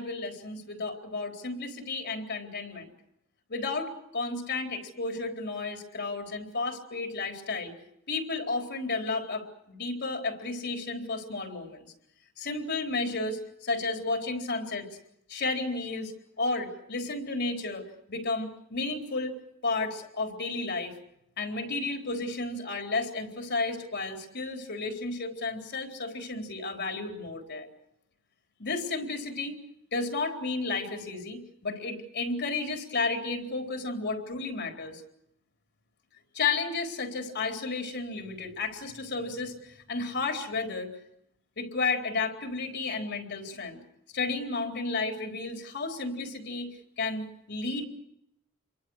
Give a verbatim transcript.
lessons without, about simplicity and contentment. Without constant exposure to noise, crowds, and fast paced lifestyle, people often develop a deeper appreciation for small moments. Simple measures such as watching sunsets, sharing meals, or listen to nature become meaningful parts of daily life, and material possessions are less emphasized while skills, relationships, and self sufficiency are valued more there. This simplicity does not mean life is easy, but it encourages clarity and focus on what truly matters. Challenges such as isolation, limited access to services, and harsh weather required adaptability and mental strength. Studying mountain life reveals how simplicity can lead